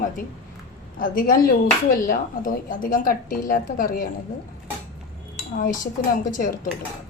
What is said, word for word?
മതി. അധികം ലൂസുമല്ല, അതോ അധികം കട്ടിയില്ലാത്ത കറിയാണിത്. ആവശ്യത്തിന് നമുക്ക് ചേർത്ത് കൊടുക്കാം.